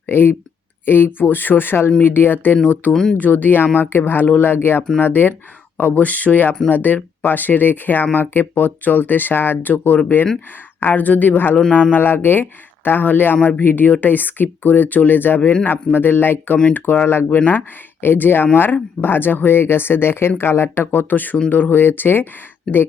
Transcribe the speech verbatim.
এই এই সোশ্যাল মিডিয়াতে নতুন। যদি আমাকে ভালো লাগে আপনাদের, অবশ্যই আপনাদের পাশে রেখে আমাকে পথ চলতে সাহায্য করবেন। আর যদি ভালো না না লাগে তাহলে আমার ভিডিওটা স্কিপ করে চলে যাবেন, আপনাদের লাইক কমেন্ট করা লাগবে না। এই যে আমার ভাজা হয়ে গেছে, দেখেন কালারটা কত সুন্দর হয়েছে। দেখ